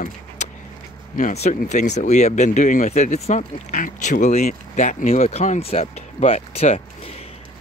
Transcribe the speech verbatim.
you know, certain things that we have been doing with it. It's not actually that new a concept, but uh,